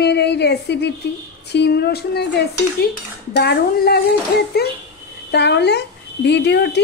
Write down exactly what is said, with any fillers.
এই রেসিপিটি শিম রসুনের রেসিপি দারুণ লাগে খেতে। তাহলে ভিডিওটি